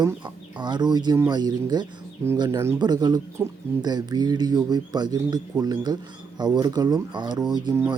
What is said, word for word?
ஆரோக்கியமாக இருங்க. உங்கள் நண்பர்களுக்கும் இந்த வீடியோவை பகிர்ந்து கொள்ளுங்கள். அவர்களும் ஆரோக்கியமாக